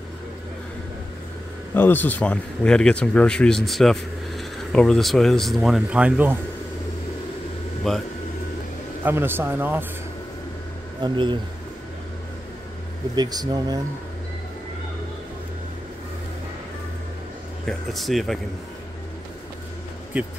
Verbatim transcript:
Oh, this was fun. We had to get some groceries and stuff over this way. This is the one in Pineville. But I'm going to sign off under the, the big snowman. Yeah, let's see if I can give